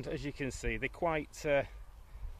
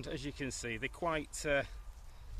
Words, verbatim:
As you can see, they're quite uh,